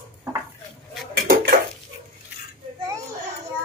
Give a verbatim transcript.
(no speech)